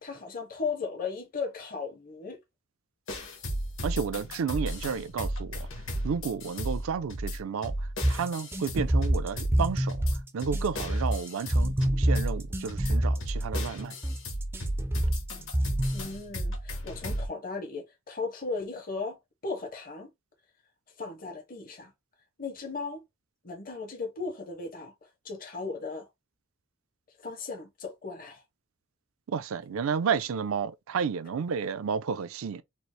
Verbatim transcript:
他好像偷走了一个烤鱼。而且我的智能眼镜也告诉我，如果我能够抓住这只猫，它呢会变成我的帮手，能够更好的让我完成主线任务，就是寻找其他的外卖。嗯，我从口袋里掏出了一盒薄荷糖，放在了地上。那只猫闻到了这个薄荷的味道，就朝我的方向走过来。哇塞，原来外星的猫它也能被猫薄荷吸引。